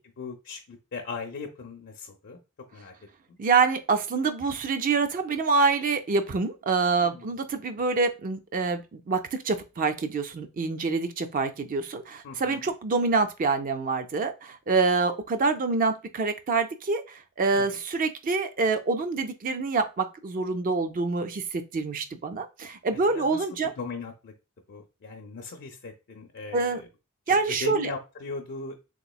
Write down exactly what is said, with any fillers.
Peki bu küçüklükte aile yapın nasıldı? Çok merak ettim. Yani, aslında bu süreci yaratan benim aile yapım. Hı Aaa, hı. bunu da tabii, böyle, ımm, eee, baktıkça f fark ediyorsun, inceledikçe fark ediyorsun. Hı Mesela benim hı. çok dominant bir annem vardı. Eee, o kadar dominant bir karakterdi ki, eee, Evet. sürekli, eee, onun dediklerini yapmak zorunda olduğumu hissettirmişti bana. E, böyle Mesela nasıl bir olunca dominantlıktı bu? Yani nasıl hissettin? Eee, Eee, çok yani ödevini şöyle yaptırıyordu